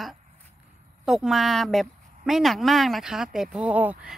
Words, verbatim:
ตกมาแบบไม่หนักมากนะคะแต่พอ